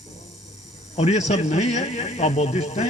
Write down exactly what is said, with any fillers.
और ये सब नहीं है तो आप बौद्धिस्ट हैं।